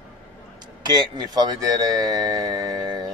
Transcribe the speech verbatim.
che mi fa vedere